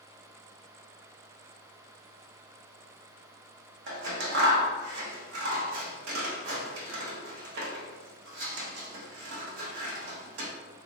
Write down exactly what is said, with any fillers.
(no speech)